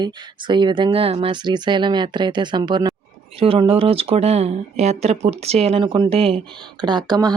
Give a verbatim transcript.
So ఈ విధంగా మా శ్రీశైలం యాత్ర అయితే సంపూర్ణ. మీరు రెండవ రోజు కూడా యాత్ర పూర్తి చేయాలనుకుంటే అక్కడ అక్క మహా